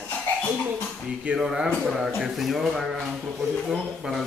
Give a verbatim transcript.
Y quiero orar para que el Señor haga un propósito para el